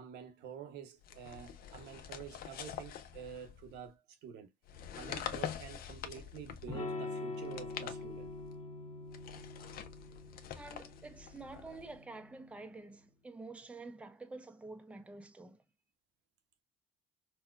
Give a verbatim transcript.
a mentor is uh, a mentor is everything uh, to the student. A mentor can completely build the future of the student. And it's not only academic guidance, emotional and practical support matters too.